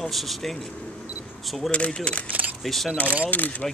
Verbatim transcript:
self-sustaining. So what do they do? They send out all these